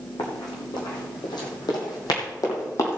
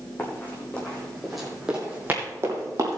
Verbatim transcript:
(no speech)